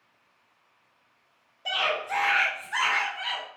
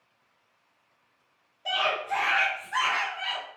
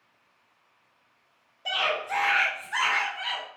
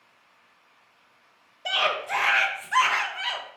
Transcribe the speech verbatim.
(no speech)